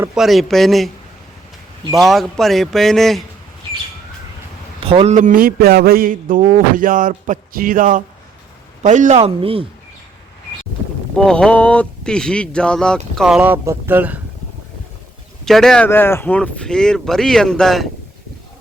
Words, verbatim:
ਭਰੇ ਪਏ ਨੇ, ਬਾਗ ਭਰੇ ਪਏ ਨੇ, ਫੁੱਲ ਮੀਂਹ ਪਿਆ ਬਈ ਦੋ ਹਜ਼ਾਰ ਪੱਚੀ ਦਾ ਪਹਿਲਾ ਮੀਂਹ। ਬਹੁਤ ਹੀ ਜ਼ਿਆਦਾ ਕਾਲਾ ਬੱਦਲ ਚੜਿਆ ਹੋਇਆ, ਹੁਣ ਫੇਰ ਵਰੀ ਜਾਂਦਾ।